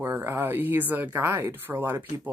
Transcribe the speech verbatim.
where uh, he's a guide for a lot of people.